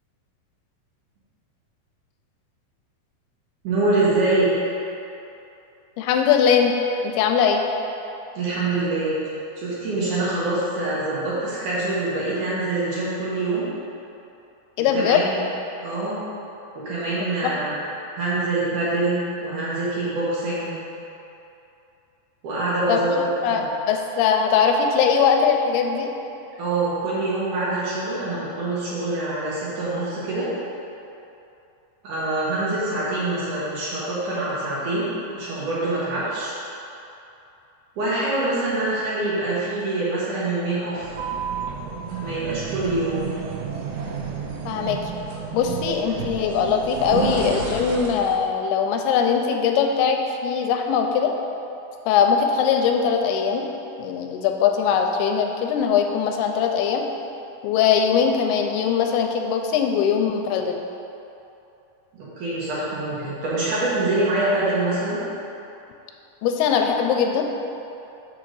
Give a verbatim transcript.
نور، ازيك؟ الحمد لله. انتي عاملة ايه؟ الحمد لله. شفتي، مش انا خلاص ظبطت سكادجول وبقيت انزل الجيم كل يوم. ايه ده بجد؟ وكمان اه وكمان طب آه، هنزل بادل وهنزل كيك بوكسينج وقاعدة طب بظبط تحفة، كده. بس هتعرفي تلاقي وقت للحاجات دي؟ اه، كل يوم بعد الشغل انا بخلص شغل على ستة ونص كده. آه هنزل ساعتين مثلا، مش هكتر عن ساعتين عشان برضو ما اتعبش. وهحاول مثلا ان انا اخلي يبقى فيه مثلا يومين اوف، ما يبقاش كل يوم. فهماكي. بصي، انتي هيبقى لطيف قوي الجيم، آه، لو مثلا انتي الجدول بتاعك فيه زحمة وكده، فممكن تخلي الجيم تلات ايام. يعني ظبطي مع الترينر كده ان هو يكون مثلا تلات ايام، ويومين كمان، يوم مثلا كيك بوكسينج ويوم بادل. اوكي، صح، ممكن. طب مش حابة تنزلي معايا بادل مثلا؟ بصي انا بحبه جدا،